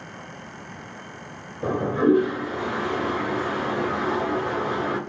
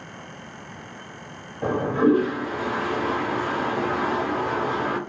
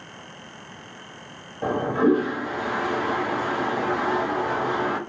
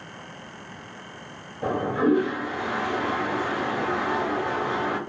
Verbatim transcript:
(no speech)